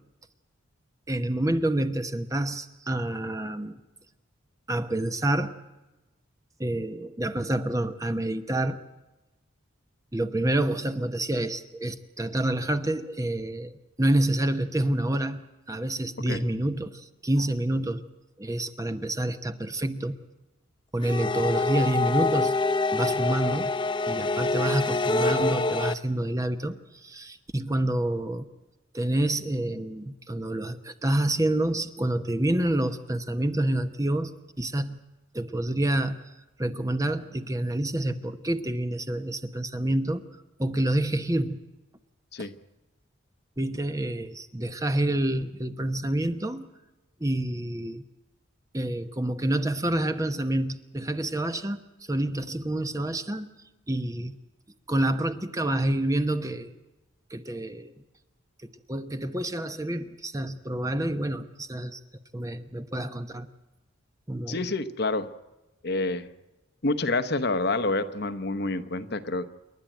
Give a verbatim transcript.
en el momento en que te sentás a, a pensar, eh, a pensar, perdón, a meditar, lo primero, o sea, como te decía, es, es tratar de relajarte. Eh, no es necesario que estés una hora, a veces okay. diez minutos, quince minutos, es para empezar, está perfecto. Ponerle todos los días diez minutos, vas sumando y aparte vas acostumbrando, te vas haciendo el hábito. Y cuando tenés, eh, cuando lo estás haciendo, cuando te vienen los pensamientos negativos, quizás te podría recomendar de que analices el por qué te viene ese, ese pensamiento o que lo dejes ir. Sí. ¿Viste? Eh, dejas ir el, el pensamiento y eh, como que no te aferres al pensamiento. Deja que se vaya solito, así como que se vaya, y con la práctica vas a ir viendo que, que te... Que te, puede, que te puede llegar a servir, quizás probarlo y bueno, quizás después me, me puedas contar. Cómo... Sí, sí, claro. Eh, muchas gracias, la verdad, lo voy a tomar muy, muy en cuenta. Creo